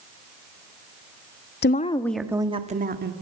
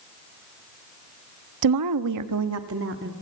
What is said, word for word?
Tomorrow we are going up the mountain.